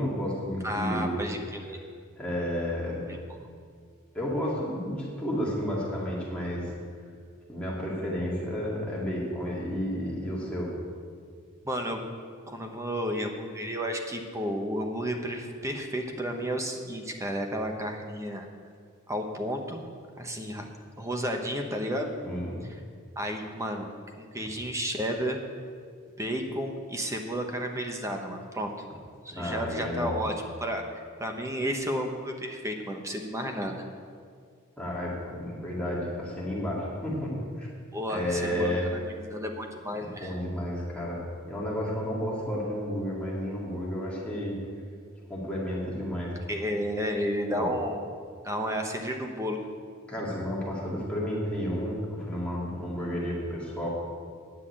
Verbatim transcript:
não gosto muito Ah, de pode crer. eh, eu gosto de tudo, assim, basicamente, mas minha preferência é bacon. E, e o seu? Mano, eu- quando eu vou em hambúrguer, eu acho que, pô, o hambúrguer per- perfeito pra mim é o seguinte, cara, é aquela carninha ao ponto, assim, ra- rosadinha, tá ligado? Hum, Aí, mano, um queijinho cheddar, bacon e cebola caramelizada, mano. Pronto. Já, ah, já tá legal. ótimo. Pra, pra mim, esse é o hambúrguer perfeito, mano. Não precisa de mais nada. Ah, é verdade, assina embaixo. Porra, cebola É caramelizada é bom demais, bom velho. demais, cara. É um negócio que eu não gosto fora do hambúrguer, mas em hambúrguer eu acho que, que complementa demais. É, ele dá Pô, um. Dá um, é a cereja do bolo. cara, semana passada eu experimentei um, eu fui numa hamburgueria com o pessoal.